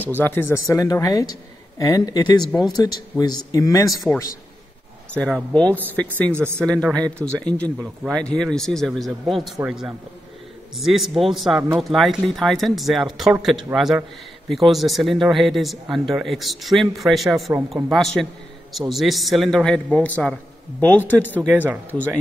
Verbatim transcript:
So that is the cylinder head, and it is bolted with immense force. There are bolts fixing the cylinder head to the engine block. Right here you see there is a bolt, for example. These bolts are not lightly tightened, they are torqued rather, because the cylinder head is under extreme pressure from combustion. So these cylinder head bolts are bolted together to the